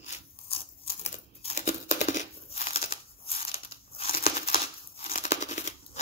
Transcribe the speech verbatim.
(no speech)